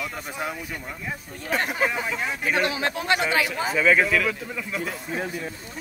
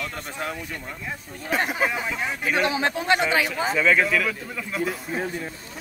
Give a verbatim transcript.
La otra pesaba mucho más. Como me ponga, lo traigo. Se ve que tiene, tiene, tiene el dinero.